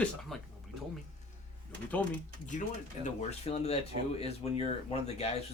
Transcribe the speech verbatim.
I'm like, nobody told me. Nobody told me. Do you know what? Yeah. The worst feeling to that too well, is when you're one of the guys who's